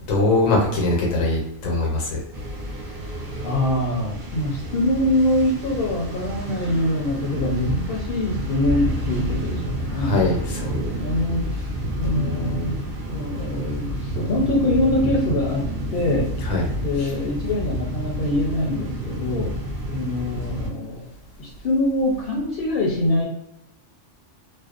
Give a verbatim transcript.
どううまく切り抜けたらいいと思います？ああ、質問の意図がわからないようなことが難しい質問っていうことでしょうか。はい、そう。本当にいろんなケースがあって、はい、えー、一概にはなかなか言えないんですけど、質問を勘違いしない